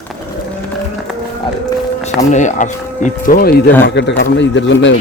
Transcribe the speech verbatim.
আর সামনে আর ঈদ তো ঈদের মার্কেটের কারণে ঈদের জন্য